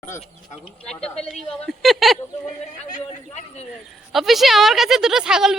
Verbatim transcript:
অফিসে আমার কাছে দুটো ছাগল